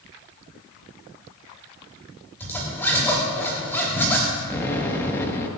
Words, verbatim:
(no speech)